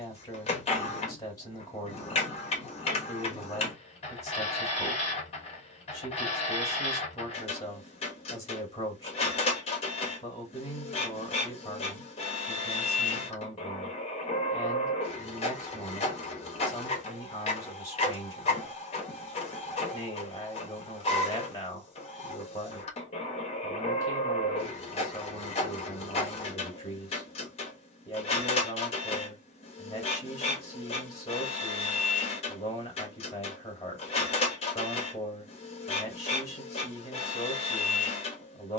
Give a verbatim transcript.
After steps in the corridor through the lighted steps of gold. She could scarcely support herself as they approached, but opening the door of the apartment, she glanced in the front room, and in the next moment, sunk in the arms of a stranger. "Nay, I don't know for that now," he replied, "but when I came away, I saw one or two of them lying under the trees. The idea of Aunt Claire, and that she should see me so soon, alone occupied her heart. For, and that she should see him so soon, alone